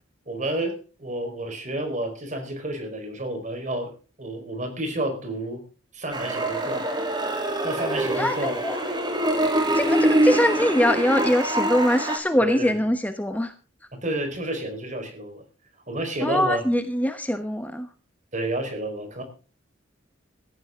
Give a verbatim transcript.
我们我我学我计算机科学的，有时候我们要我我们必须要读三门学的课，那三门学的课。这个这个计算机也要也要也要写作吗？是是我理解那种写作吗？啊，对对，就是写的就叫写论文。我们写论哦，文，也也要写论文啊。对，也要写论文课。